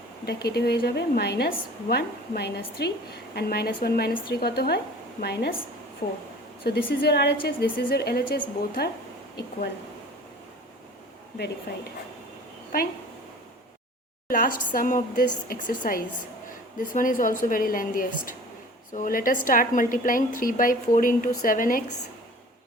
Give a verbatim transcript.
এটা কেটে হয়ে যাবে minus one minus three and minus one minus three কত হয় minus four. So this is your R H S, this is your L H S, both R equal. Verified. Fine. Last sum of this exercise. This one is also very lengthiest. So let us start multiplying three by four into seven x.